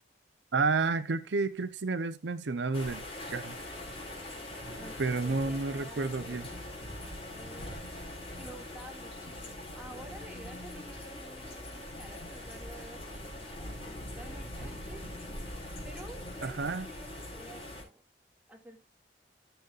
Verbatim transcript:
Ah, creo que, creo que sí me habías mencionado del caja, pero no, no recuerdo bien. Los dados. Ahora de grande no me acuerdo bien de sus caras, recuerdo cuando estaba en el kinder, pero creo que sí Ajá. llegas a hacer, a hacer.